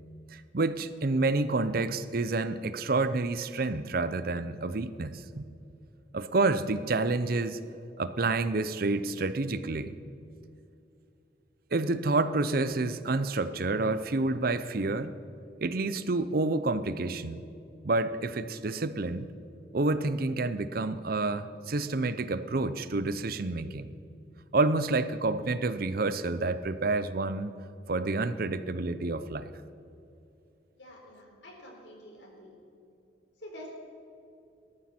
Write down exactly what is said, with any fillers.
which in many contexts is an extraordinary strength rather than a weakness. Of course, the challenge is applying this trait strategically. If the thought process is unstructured or fueled by fear, it leads to overcomplication. But if it's disciplined, overthinking can become a systematic approach to decision making, almost like a cognitive rehearsal that prepares one for the unpredictability of life. Yeah, yeah, I completely agree. See, there's